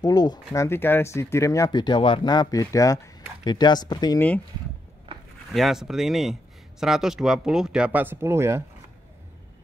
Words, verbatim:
puluh. Nanti kasih kirimnya beda warna, beda beda seperti ini. Ya, seperti ini. seratus dua puluh dapat sepuluh ya.